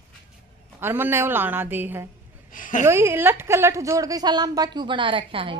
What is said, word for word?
और मैंने वो लाना दे है। यो लट का लट जोड़ के सलाम क्यों बना रखा है।